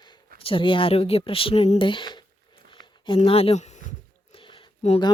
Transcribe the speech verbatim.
ചെറിയ ആരോഗ്യ പ്രശ്നമുണ്ട്. എന്നാലും മൂകാം